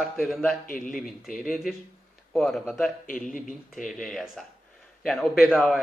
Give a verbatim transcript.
şartlarında elli bin T L'dir. O arabada elli bin T L yazar. Yani o bedava